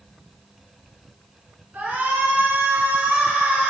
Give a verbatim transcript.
(no speech)